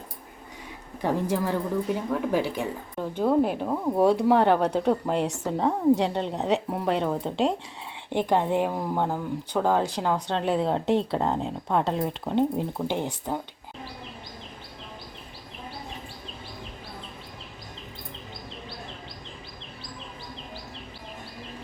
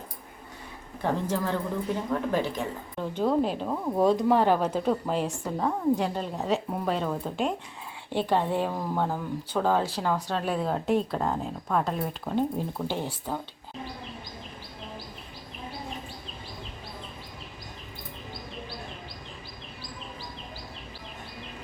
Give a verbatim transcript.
ఇంకా వింజమర కూడా ఊపినాం కాబట్టి బయటకు వెళ్దాం. రోజు నేను గోధుమ రవ్వతోటి ఉప్మా చేస్తున్నా జనరల్గా, అదే ముంబై రవ్వతోటి. ఇక అదే మనం చూడవలసిన అవసరం లేదు కాబట్టి ఇక్కడ నేను పాటలు పెట్టుకొని వినుకుంటే చేస్తాం.